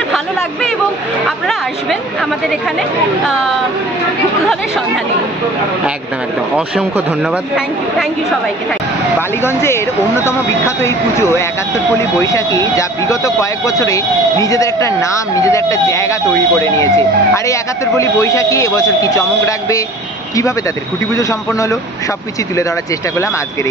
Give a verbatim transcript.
ভালো লাগবে এবং আপনারা আসবেন আমাদের এখানে গুপ্তধনের সন্ধানে। একদম একদম অসংখ্য ধন্যবাদ। থ্যাংক ইউ থ্যাংক ইউ সবাইকে। বালিগঞ্জের অন্যতম বিখ্যাত এই পুজো একাত্তরপল্লী বৈশাখী, যা বিগত কয়েক বছরে নিজেদের একটা নাম, নিজেদের একটা জায়গা তৈরি করে নিয়েছে। আর এই একাত্তরপল্লী বৈশাখী এবছর কি চমক রাখবে, কিভাবে তাদের খুঁটি পুজো সম্পন্ন হলো, সবকিছু তুলে ধরার চেষ্টা করলাম আজকের